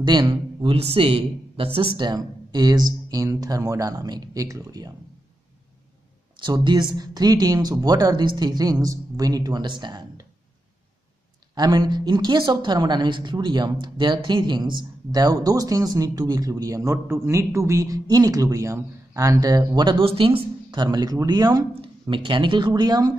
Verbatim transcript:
then we will say the system is in thermodynamic equilibrium. So these three things, what are these three things we need to understand? I mean, in case of thermodynamic equilibrium, there are three things. Those things need to be equilibrium, not to need to be in equilibrium. And uh, what are those things? Thermal equilibrium, mechanical equilibrium,